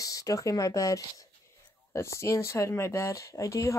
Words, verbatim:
stuck in my bed. That's the inside of my bed. I do have